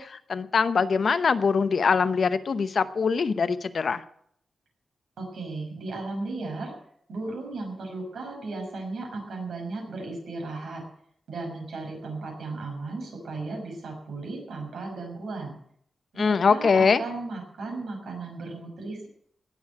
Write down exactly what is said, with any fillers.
tentang bagaimana burung di alam liar itu bisa pulih dari cedera. Oke, di alam liar, burung yang terluka biasanya akan banyak beristirahat dan mencari tempat yang aman supaya bisa pulih tanpa gangguan. Hmm, Mereka oke. akan makan makanan bernutrisi